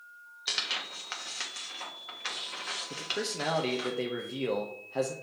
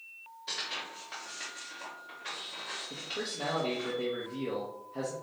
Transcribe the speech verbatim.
The personality that they reveal has